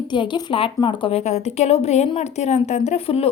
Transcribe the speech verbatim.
ರೀತಿಯಾಗಿ ಫ್ಲಾಟ್ ಮಾಡ್ಕೋಬೇಕಾಗುತ್ತೆ. ಕೆಲವೊಬ್ರು ಏನು ಮಾಡ್ತೀರಾ ಅಂತಂದರೆ ಫುಲ್ಲು